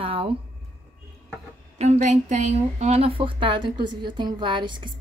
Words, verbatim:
Também tenho Ana Furtado, inclusive eu tenho vários que